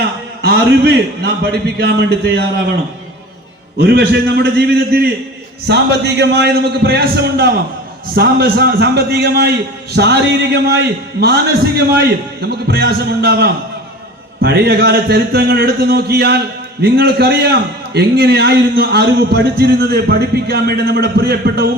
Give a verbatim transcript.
അറിവ് നാം പഠിപ്പിക്കാൻ വേണ്ടി തയ്യാറാവണം. ഒരുപക്ഷെ നമ്മുടെ ജീവിതത്തിൽ സാമ്പത്തികമായി നമുക്ക് പ്രയാസമുണ്ടാവാം, സാമ്പത്തികമായി, ശാരീരികമായി, മാനസികമായി നമുക്ക് പ്രയാസമുണ്ടാവാം. പഴയകാല ചരിത്രങ്ങൾ എടുത്തു നോക്കിയാൽ നിങ്ങൾക്കറിയാം എങ്ങനെയായിരുന്നു അറിവ് പഠിച്ചിരുന്നത്. പഠിപ്പിക്കാൻ വേണ്ടി നമ്മുടെ പ്രിയപ്പെട്ട